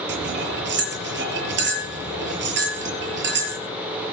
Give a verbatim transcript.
(no speech)